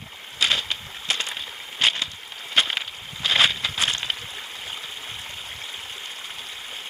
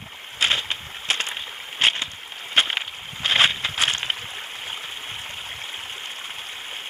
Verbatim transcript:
(no speech)